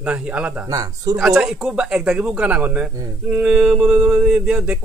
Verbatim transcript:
না আলাদা না সুরগো আচ্ছা ইকো একদাগিবো গানা গনে মনে দিয়া